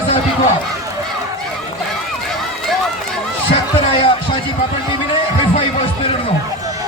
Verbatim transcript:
ശക്തനായ ഷാജി പാപ്പൻ ടീമിനെ റിഫൈവ് ബോയ്സ് നേരിടുന്നു.